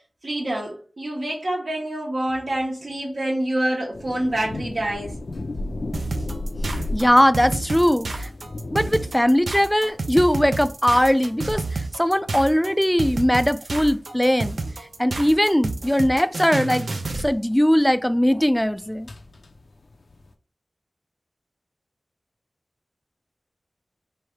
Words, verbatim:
Freedom. You wake up when you want and sleep when your phone battery dies. Yeah, that's true. But with family travel, you wake up early because someone already made a full plan. And even your naps are like scheduled like a meeting, I would say.